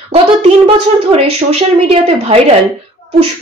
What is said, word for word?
গত তিন বছর ধরে সোশ্যাল মিডিয়াতে ভাইরাল পুষ্পা